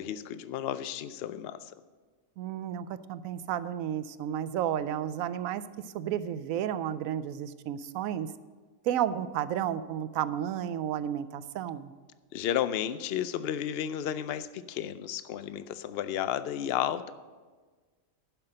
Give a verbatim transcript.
risco de uma nova extinção em massa. Hum, nunca tinha pensado nisso, mas olha, os animais que sobreviveram a grandes extinções têm algum padrão, como tamanho ou alimentação? Geralmente sobrevivem os animais pequenos, com alimentação variada e alta